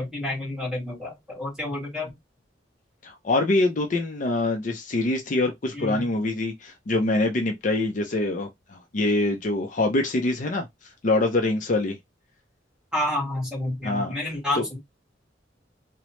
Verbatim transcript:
अपनी लैंग्वेज में अलग मज़ा आता है। और क्या बोल रहे थे आप? और भी दो तीन अ, जो सीरीज़ थी और कुछ पुरानी हुँ। मूवी थी, जो मैंने भी निपटाई जैसे अ, ये जो हॉबिट सीरीज़ है ना, लॉर्ड ऑफ द रिंग्स वाली। हाँ, हाँ, हाँ, समझ गया। हाँ, हाँ, मैंने नाम तो सुना।